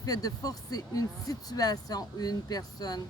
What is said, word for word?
fait de forcer une situation ou une personne